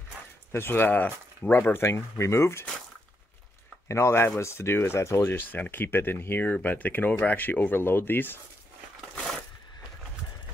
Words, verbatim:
This was a rubber thing removed. And all that was to do, as I told you, just kind of keep it in here, but it can over actually overload these.